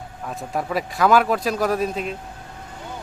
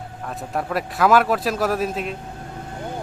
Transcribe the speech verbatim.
আচ্ছা, তারপরে খামার করছেন কতদিন থেকে?